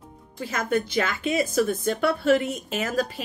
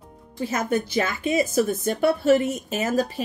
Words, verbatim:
We have the jacket, so the zip-up hoodie and the pants.